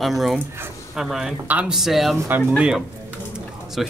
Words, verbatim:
I'm Rome. I'm Ryan. I'm Sam. I'm Liam. So